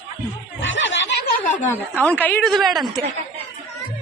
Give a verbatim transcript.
ಅವನ್ ಕೈ ಹಿಡಿದು ಬೇಡಂತೆ.